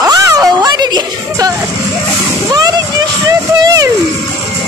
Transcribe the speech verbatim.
Oh, why did you? Why did you shoot him?